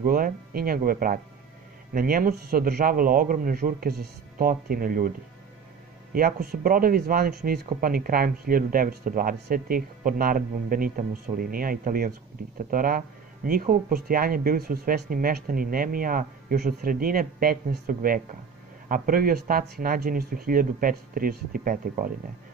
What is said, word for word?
Gule i njegove pratnje. Na njemu su se održavale ogromne žurke za stotine ljudi. Iako su brodovi zvanično iskopani krajem hiljadu devetsto dvadesetih pod naredbom Benita Mussolinija, italijanskog diktatora, njihovog postojanja bili su svesni meštani Nemija još od sredine petnaestog veka, a prvi ostaci nađeni su hiljadu petsto trideset pete. godine,